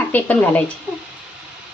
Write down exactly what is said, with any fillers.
ते पण घालायचे.